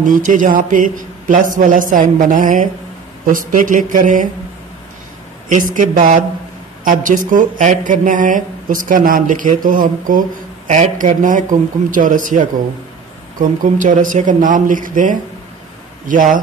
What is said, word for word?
नीचे जहाँ पे प्लस वाला साइन बना है उस पर क्लिक करें। इसके बाद अब जिसको ऐड करना है उसका नाम लिखे, तो हमको ऐड करना है कुमकुम चौरसिया को। कुमकुम चौरसिया का नाम लिख दें या